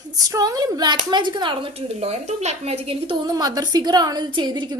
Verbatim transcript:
സ്ട്രോങ്ങിലും black magic നടന്നിട്ടുണ്ടല്ലോ. എന്തോ black magic, എനിക്ക് തോന്നുന്നു മദർ ഫിഗർ ആണ് ഇത് ചെയ്തിരിക്കുന്നത്.